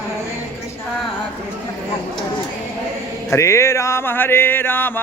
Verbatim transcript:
Hare Ram Hare Ram